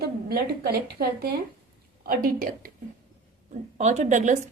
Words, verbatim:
तो blood collect करते हैं और डिटेक्ट और जो डगलस